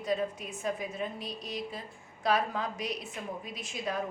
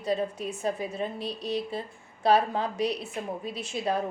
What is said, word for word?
તરફથી સફેદ રંગની એક કારમાં બે ઈસમો વિદેશી દારૂ